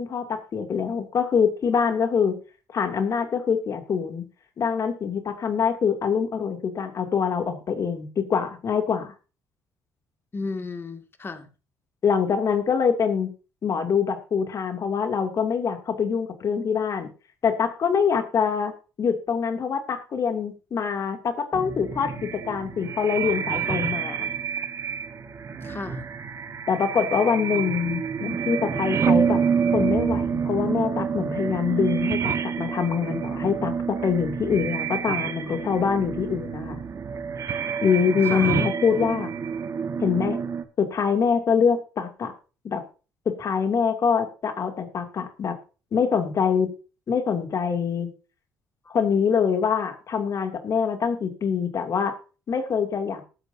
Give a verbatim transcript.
พ่อตักเสียไปแล้วก็คือที่บ้านก็คือฐานอำนาจก็คือเสียศูนย์ดังนั้นสิ่งที่ตักทำได้คืออารมณ์อร่อยคือการเอาตัวเราออกไปเองดีกว่าง่ายกว่าอืมค่ะหลังจากนั้นก็เลยเป็นหมอดูแบบ full time เพราะว่าเราก็ไม่อยากเข้าไปยุ่งกับเรื่องที่บ้านแต่ตักก็ไม่อยากจะหยุดตรงนั้นเพราะว่าตักเรียนมาตักก็ต้องสืบทอดกิจการสิเพราะเราเรียนสายตรงมาค่ะแต่ปรากฏว่าวันหนึ่งที่สะใภ้เขาแบบทนไม่ไหวเพราะว่าแม่ตักเหมือนพยายามดึงให้ตักกลับมาทำงานต่อให้ตักจะไปอยู่ที่อื่นแล้วก็ตามมันไปเช่าบ้านอยู่ที่อื่นนะคะอยู่ดีๆวันนึงเขาพูดว่าเห็นไหมสุดท้ายแม่ก็เลือกตักอะแบบสุดท้ายแม่ก็จะเอาแต่ตักอะแบบไม่สนใจไม่สนใจคนนี้เลยว่าทำงานกับแม่มาตั้งกี่ปีแต่ว่าไม่เคยจะอยาก